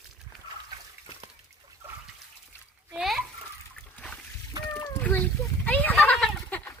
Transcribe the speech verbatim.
Eh?